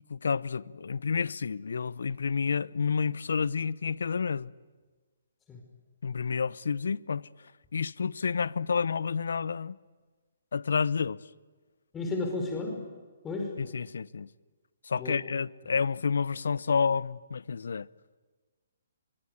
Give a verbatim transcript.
colocava, por exemplo, imprimir recibo, e ele imprimia numa impressorazinha que tinha em cada mesa. Sim. Imprimia o recibozinho, pronto. Isto tudo sem andar com telemóveis nem nada atrás deles. E isso ainda funciona hoje? Sim, sim, sim, sim. Só Boa. que é, é uma, foi uma versão só, como é que é dizer?